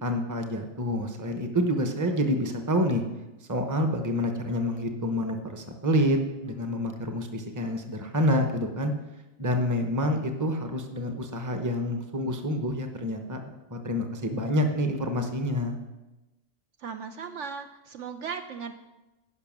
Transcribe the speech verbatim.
tanpa jatuh. Selain itu juga saya jadi bisa tahu nih soal bagaimana caranya menghitung manuver satelit dengan memakai rumus fisika yang sederhana gitu kan. Dan memang itu harus dengan usaha yang sungguh-sungguh ya ternyata. Wah, terima kasih banyak nih informasinya. Sama-sama, semoga dengan